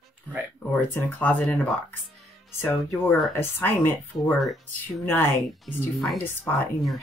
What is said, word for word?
Right. Or it's in a closet in a box. So your assignment for tonight is mm-hmm. to find a spot in your